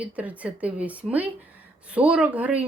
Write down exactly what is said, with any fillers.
від тридцяти восьми сорок гривень.